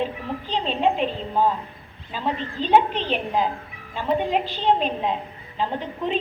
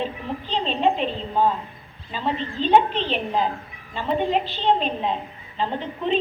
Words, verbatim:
இதற்கு முக்கியம் என்ன தெரியுமா? நமது இலக்கு என்ன, நமது லட்சியம் என்ன, நமது குறி